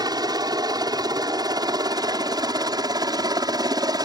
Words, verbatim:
(no speech)